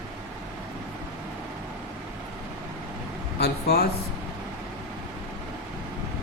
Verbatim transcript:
अल्फाज